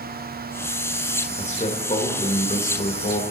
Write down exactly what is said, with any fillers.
Let's get both and this will fall.